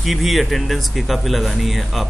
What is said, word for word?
की भी अटेंडेंस के काफ़ी लगानी है आप